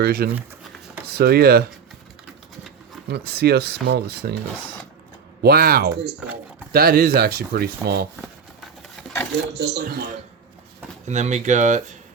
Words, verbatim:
version. So yeah, let's see how small this thing is. Wow, that is actually pretty small. Yeah, just like mine. And then we got